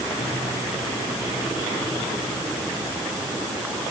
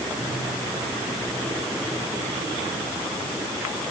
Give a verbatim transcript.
(no speech)